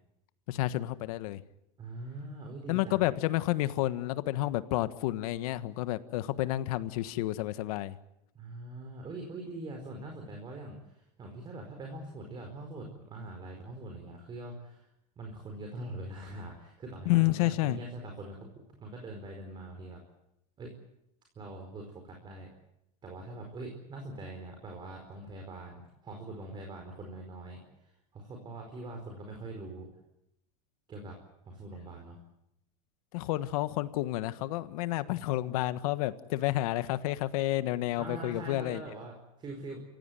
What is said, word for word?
ประชาชนเข้าไปได้เลยแล้วมันก็แบบจะไม่ค่อยมีคนแล้วก็เป็นห้องแบบปลอดฝุ่นอะไรเงี้ยผมก็แบบเออเข้าไปนั่งทำชิวๆสบายอ่าเอ้ยเอ้ยดีอ่ะส่วนน่าสนใจเพราะอย่างอย่างพี่ถ้าแบบถ้าไปห้องสมุดที่แบบห้องสมุดมหาลัยเป็นห้องสมุดอะไรเงี้ยคือมันคนเยอะตลอดเวลาคือต่อให้มันๆอืมใช่ใช่เงียบๆใช่แต่คนมันก็มันก็เดินไปเดินมาบางทีแบบเอ้ยเราหลุดโฟกัสได้แต่ว่าถ้าแบบเอ้ยน่าสนใจเนี่ยแบบว่าโรงพยาบาลหอสมุดโรงพยาบาลมันคนน้อยๆเพราะเพราะว่าพี่ว่าคนก็ไม่ค่อยรู้เกี่ยวกับหอสมุดโรงพยาบาลเนาะถ้าคนเขาคนกรุงอะนะเขาก็ไม่น่าไปโรงพยาบาลเขาแบบจะไปหาอะไรคาเฟ่คาเฟ่แนวๆอ่าไปคุยกับใช่เพื่อนอะไรอย่างเงี้ย มันจะแบบว่าฟิลฟิล